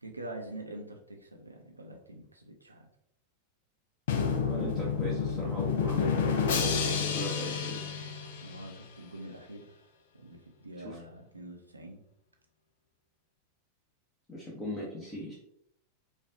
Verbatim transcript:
كده عايزين الانتر تكسب يعني بقى التيم ما كسبتش حاجه. الانتر كويس الصراحه الجول الاخير اللي في الدقيقه اتنين وتسعين مش الجول ما يتنسيش.